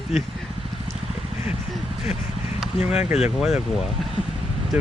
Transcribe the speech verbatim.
ทีมงานก็อยากหัวอยากหัว